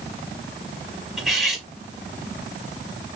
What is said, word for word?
(no speech)